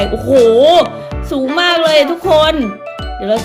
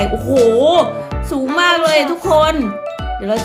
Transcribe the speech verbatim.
โอ้โหสูงมากเลยทุกคนเดี๋ยวเรา